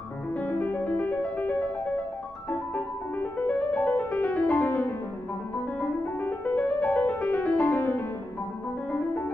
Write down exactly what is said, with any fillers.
(no speech)